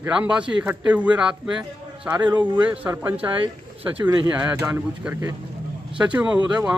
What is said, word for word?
ग्रामवासी इकट्ठे हुए, रात में सारे लोग हुए, सरपंच आए, सचिव नहीं आया जानबूझ करके। सचिव महोदय वहाँ